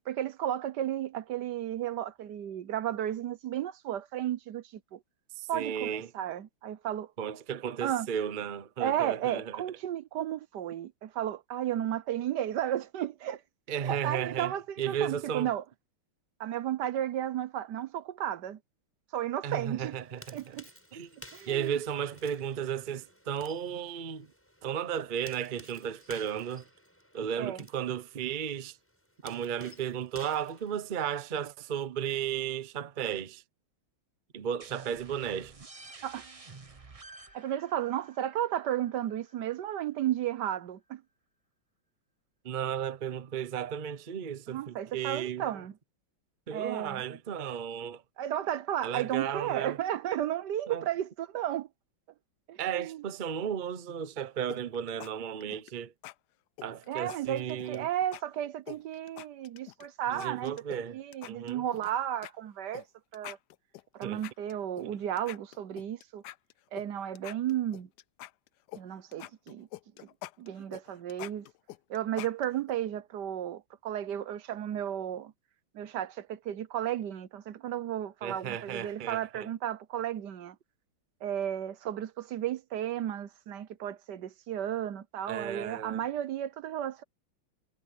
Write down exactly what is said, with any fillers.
Porque eles colocam aquele, aquele, relo, aquele gravadorzinho assim bem na sua frente, do tipo, pode Sim. começar. Aí eu falo, Conte o que ah, aconteceu, né? é, é, conte-me como foi. Eu falo, ai, eu não matei ninguém, sabe assim? Aí ele tava assim, Em vez pensando, eu tipo, sou. não, a minha vontade é erguer as mãos e falar, não sou culpada, sou inocente. E às vezes são umas perguntas assim tão, tão nada a ver, né? Que a gente não tá esperando. Eu lembro que É, quando eu fiz, a mulher me perguntou: Ah, o que que você acha sobre chapéus? E bo- chapéus e bonés. aí primeiro você fala, nossa, será que ela tá perguntando isso mesmo ou eu entendi errado? Não, ela perguntou exatamente isso. Eu Nossa, aí você fala, fiquei, então, sei lá, é... então. aí dá vontade de É falar, I don't legal, care, né? eu não ligo pra isso, não. É, tipo assim, eu não uso chapéu nem boné normalmente. Aí fiquei É, mas aí você que... assim, É, só que aí você tem que discursar, né? Você tem desenvolver. que Uhum. desenrolar a conversa para para manter o, o diálogo sobre isso. É, não, é bem. Eu não sei o que, que, que vem dessa vez. Eu, mas eu perguntei já pro, pro colega, eu, eu chamo meu, meu chat G P T de coleguinha. Então, sempre quando eu vou falar alguma coisa dele, fala, perguntar pro coleguinha. É, sobre os possíveis temas, né, que pode ser desse ano e tal. Aí a É, maioria é tudo relacionado